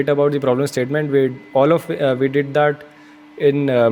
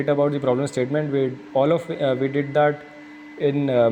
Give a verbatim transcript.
about the problem statement. We all of uh, we did that in uh,